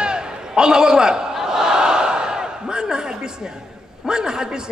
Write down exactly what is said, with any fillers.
Allahu Akbar. Mana hadisnya? Mana hadisnya?